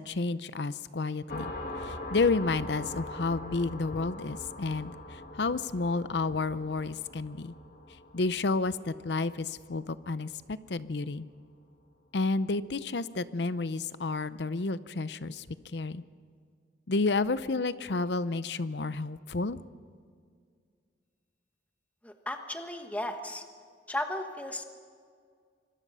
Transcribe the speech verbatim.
change us quietly. They remind us of how big the world is and how small our worries can be. They show us that life is full of unexpected beauty, and they teach us that memories are the real treasures we carry. Do you ever feel like travel makes you more helpful? Well, actually, yes. Travel feels